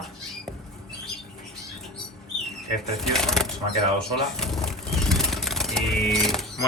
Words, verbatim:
Es preciosa, se me ha quedado sola. Y